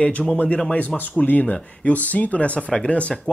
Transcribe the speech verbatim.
é de uma maneira mais masculina. Eu sinto nessa fragrância